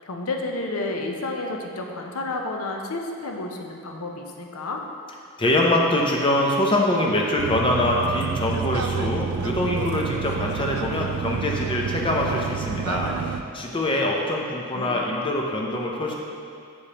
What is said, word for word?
경제 지리를 일상에서 직접 관찰하거나 실습해 볼 수 있는 방법이 있을까? 대형마트 주변 소상공인 매출 변화나 빈 점포의 수, 유동인구를 직접 관찰해 보면 경제지를 체감하실 수 있습니다. 지도에 업종 분포나 임대료 변동을 표